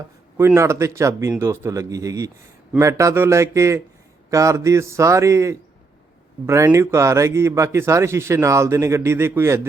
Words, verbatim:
ਕੋਈ ਨਟ ਤੇ ਚਾਬੀ ਨਹੀਂ ਦੋਸਤੋ ਲੱਗੀ ਹੈਗੀ। ਮੈਟਾ ਤੋਂ ਲੈ ਕੇ ਕਾਰ ਦੀ ਸਾਰੀ ਬ੍ਰੈਂਡ ਨਿਊ ਕਾਰ हैगी। बाकी सारे शीशे नाल दे ने गड्डी दे, कोई